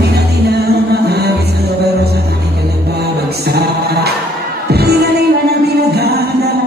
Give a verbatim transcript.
Sa